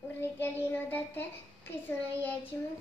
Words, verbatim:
Regalino da te che sono gli ultimi